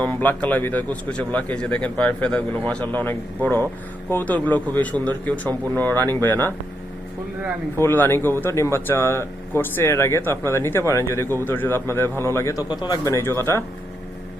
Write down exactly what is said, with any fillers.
Black colour ভিতরে কুচকুচে black. এই যে দেখেন পায়ের ফেদার গুলো মাশাআল্লাহ অনেক বড়, কবুতর গুলো খুবই সুন্দর কিউট, সম্পূর্ণ রানিং ভাইয়া না? ফুল রানিং কবুতর, ডিম বাচ্চা করছে এর আগে, তো আপনারা নিতে পারেন যদি কবুতর যদি আপনাদের ভালো লাগে। তো কত রাখবেন এই জোড়াটা?